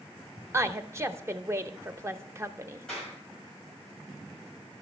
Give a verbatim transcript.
I have just been waiting for pleasant company.